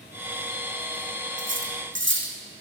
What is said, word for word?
(no speech)